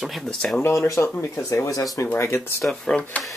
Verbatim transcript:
don't have the sound on or something because they always ask me where I get the stuff from.